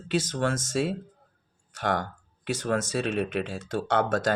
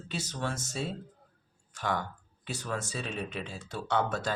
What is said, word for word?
किस वंश से था, किस वंश से रिलेटेड है, तो आप बताएं।